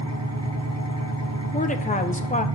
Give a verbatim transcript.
Mordecai was quiet.